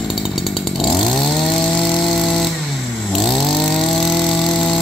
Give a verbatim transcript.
(no speech)